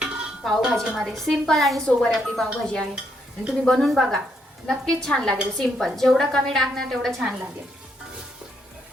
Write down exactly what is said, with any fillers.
पावभाजीमध्ये simple आणि sober आपली पावभाजी आहे आणि तुम्ही बनवून बघा, नक्कीच छान लागेल. सिंपल, जेवढं कमी टाकणार तेवढं छान लागेल.